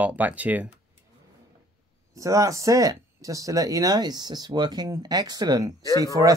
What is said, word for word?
back to you. So that's it. Just to let you know, it's just working excellent. Yeah, C four F